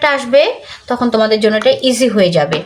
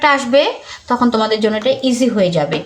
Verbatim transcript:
আসবে তখন তোমাদের জন্য এটা ইজি হয়ে যাবে।